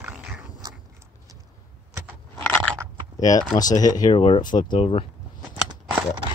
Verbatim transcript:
Yeah, it must have hit here where it flipped over. Yeah.